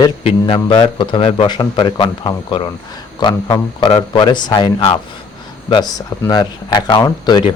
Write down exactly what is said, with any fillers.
এর pin number প্রথমে বসান, পরে কনফার্ম করুন। কনফার্ম করার পরে সাইন আপ, বাস আপনার অ্যাকাউন্ট তৈরি